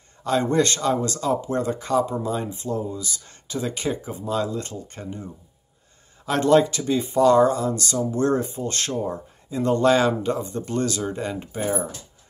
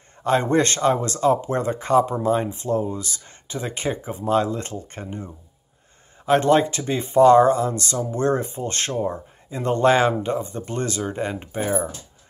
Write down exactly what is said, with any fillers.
I wish I was up where the Coppermine flows to the kick of my little canoe. I'd like to be far on some weariful shore in the land of the blizzard and bear,